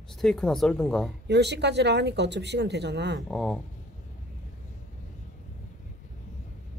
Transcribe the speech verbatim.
스테이크나 썰든가. 열 시까지라 하니까 어차피 시간 되잖아. 어.